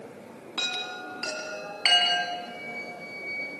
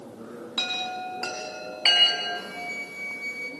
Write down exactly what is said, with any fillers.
(no speech)